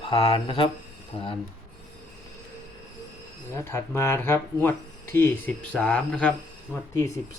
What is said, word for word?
ผ่านนะครับผ่านแล้วถัดมานะครับงวดที่สิบสามนะครับงวดที่สิบ